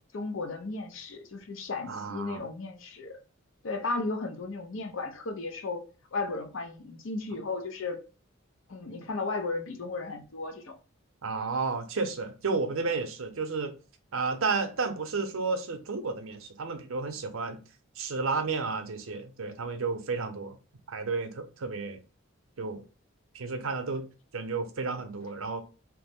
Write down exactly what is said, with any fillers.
中国的面食，就是陕西那种啊，面食。对，巴黎有很多那种面馆特别受外国人欢迎，你进去以后就是，嗯，你看到外国人比中国人很多这种。哦，确实，就我们这边也是，就是啊、但但不是说是中国的面食，他们比如很喜欢吃拉面啊这些，对他们就非常多，排队特特别，就平时看的都人就非常很多，然后